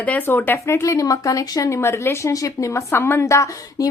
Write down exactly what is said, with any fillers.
so definitely ನಿಮ್ಮ connection, ನಿಮ್ಮ relationship, ನಿಮ್ಮ ಸಂಬಂಧ